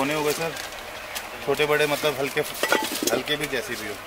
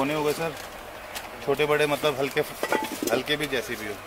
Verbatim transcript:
होने होगा सर, छोटे बड़े मतलब हल्के हल्के भी जैसे भी हो।